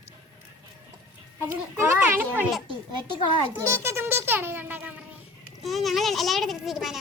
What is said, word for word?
ഞങ്ങൾ എല്ലാവരും തീരുമാനം